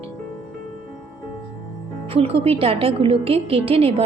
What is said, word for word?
ফুলকপির ডাঁটাগুলোকে কেটে নেবার